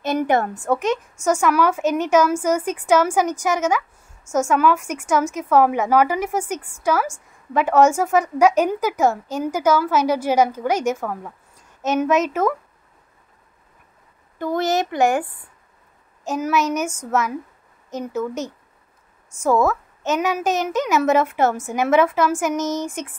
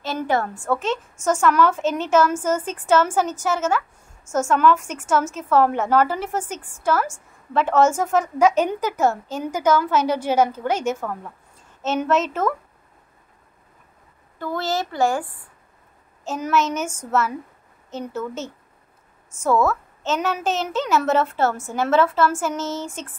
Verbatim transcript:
n terms. Okay, so sum of any terms uh, six terms అని ఇచ్చారు కదా. So sum of six terms కి formula not only for six terms but also for the nth term. nth term find out చేయడానికి కూడా ఇదే formula. n by two two a plus n minus one into d. So n అంటే ఏంటి, number of terms. Number of terms ఎన్ని, six